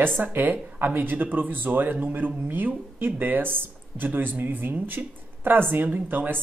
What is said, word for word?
Essa é a medida provisória número mil e dez de dois mil e vinte, trazendo então essa